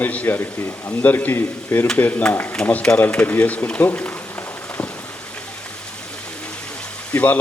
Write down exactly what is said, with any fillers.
రమేష్ గారికి అందరికీ పేరు పేరున నమస్కారాలు తెలియజేసుకుంటూ ఇవాళ